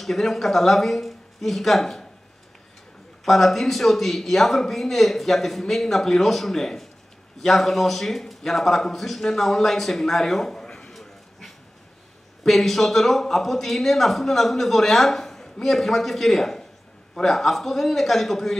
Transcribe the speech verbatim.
και δεν έχουν καταλάβει τι έχει κάνει. Παρατήρησε ότι οι άνθρωποι είναι διατεθειμένοι να πληρώσουν για γνώση, για να παρακολουθήσουν ένα online σεμινάριο, περισσότερο από ότι είναι να έρθουν να δουν δωρεάν μία επιχειρηματική ευκαιρία. Ωραία. Αυτό δεν είναι κάτι το οποίο είναι